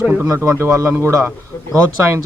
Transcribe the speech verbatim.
చేసుకుంటున్నటువంటి వాళ్ళను కూడా ప్రోత్సహించాలి.